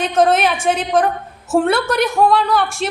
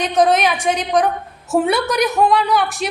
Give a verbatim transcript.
કરોએ આચાર્ય પર હુમલો કર્યો હોવાનો આક્ષેપ